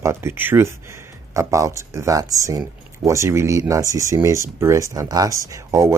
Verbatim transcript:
about the truth about that scene. Was it really Nancy Sime's breast and ass, or was